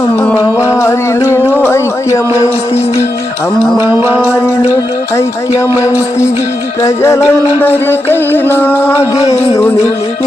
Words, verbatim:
అమ్మవారిలో ఐక్యమైతివి, అమ్మవారిలో ఐక్యమైతివి, ప్రజలందరికై నాగేంద్రుని